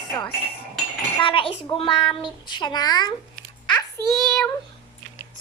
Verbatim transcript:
sauce. Para is gumamit siya ng asim.